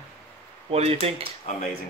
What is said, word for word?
What do you think? Amazing.